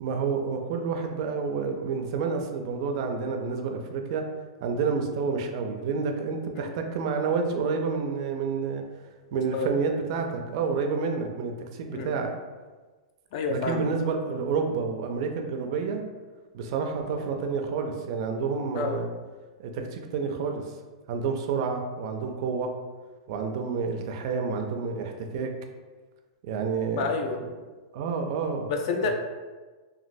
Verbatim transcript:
ما هو كل واحد بقى، ومن زمان اصل الموضوع ده عندنا بالنسبه لافريقيا عندنا مستوى مش قوي، لانك انت بتحتك مع نوادي قريبه من من من الفنيات بتاعتك، اه قريبه منك من التكتيك بتاعك. ايوه لكن فعلا. بالنسبه لاوروبا وامريكا الجنوبيه بصراحه طفره تانية خالص، يعني عندهم اه تكتيك تاني خالص، عندهم سرعه وعندهم قوه وعندهم التحام وعندهم احتكاك يعني. ما ايوه اه اه بس انت